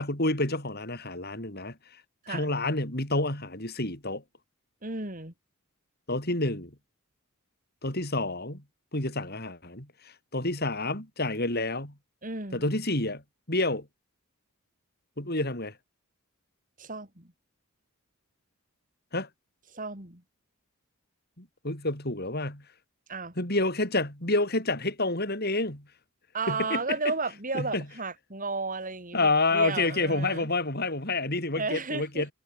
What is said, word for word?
คุณอุ้ยเป็นเจ้าของร้านอาหารร้านหนึ่งนะทางค่ะร้านเนี่ยมีโต๊ะอาหารอยู่สี่โต๊ะอืมโต๊ะที่หนึ่งโต๊ะที่สองเพิ่งจะสั่งอาหารโต๊ะที่สามจ่ายเงินแล้วอืมแต่โต๊ะที่สี่อ่ะเบี้ยวคุณอุ้ยจะทำไงซ่อมฮะซ่อมอุ้ยเกือบถูกแล้วว่าอ้าวเบี้ยวแค่จัดเบี้ยวแค่จัดให้ตรงแค่นั้นเอง อ๋อก็นึกว่าแบบเบี้ยวแบบหักงออะไรอย่างงี้ อ่าบิดเบี้โอเคโอเคยวเออผมให้ผมให้ผมให้ผมให้อันนี้ถือว่าเก็ตถือว่าเก็ต